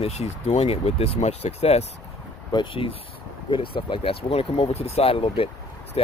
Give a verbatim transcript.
that she's doing it with this much success, but she's good at stuff like that. So we're going to come over to the side a little bit.